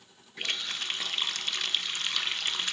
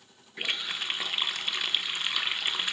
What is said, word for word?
(no speech)